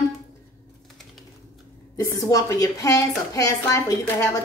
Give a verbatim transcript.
This is one for your past or past life, or you can have a